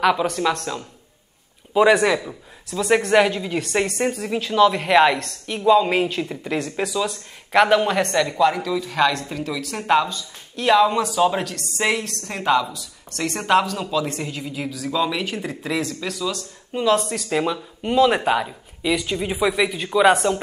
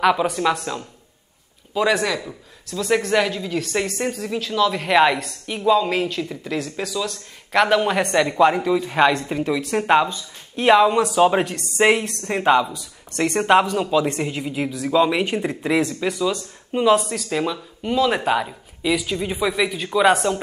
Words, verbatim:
aproximação. Por exemplo, se você quiser dividir seiscentos e vinte e nove reais igualmente entre treze pessoas, cada uma recebe quarenta e oito reais e trinta e oito centavos e há uma sobra de seis centavos. seis centavos não podem ser divididos igualmente entre treze pessoas no nosso sistema monetário. Este vídeo foi feito de coração